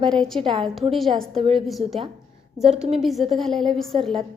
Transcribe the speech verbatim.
हरभऱ्याची डाळ थोडी जास्त वेळ भिजू द्या. जर तुम्ही भिजत घालायला विसरलात